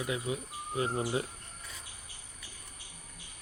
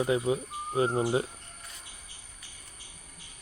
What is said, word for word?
Type വരുന്നുണ്ട്.